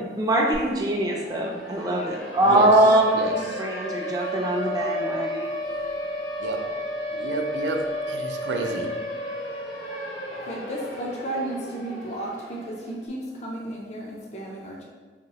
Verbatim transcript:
Marketing genius, though. I love it. All yes, yes. brands are jumping on the bandwagon. Yep. Yep, yep. It is crazy. But this Coach guy needs to be blocked because he keeps coming in here and spamming our chat.